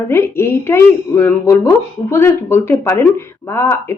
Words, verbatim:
এইটাই বলবো, উপদেশ বলতে পারেন বা